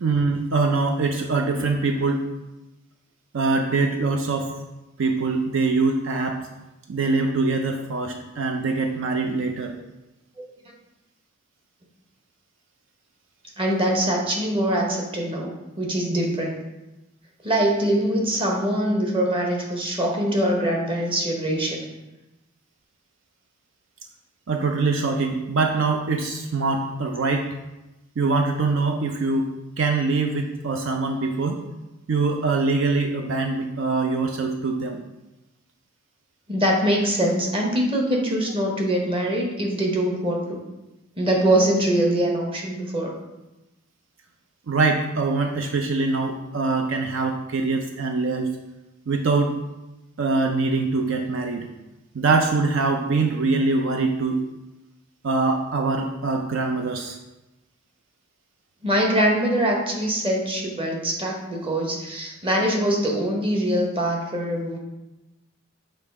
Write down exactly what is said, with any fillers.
Mm, oh no, it's uh, different people. Uh, date lots of people. They use apps. They live together fast and they get married later. And that's actually more accepted now, which is different. Like living with someone before marriage was shocking to our grandparents' generation. Uh, totally shocking. But now it's smart, uh, right? You wanted to know if you can live with uh, someone before you uh, legally abandon uh, yourself to them. That makes sense, and people can choose not to get married if they don't want to. That wasn't really an option before. Right, uh, women especially now uh, can have careers and lives without uh, needing to get married. That should have been really worried to uh, our uh, grandmothers. My grandmother actually said she felt stuck because marriage was the only real path for her.